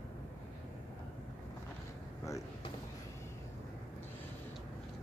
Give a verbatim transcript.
Right.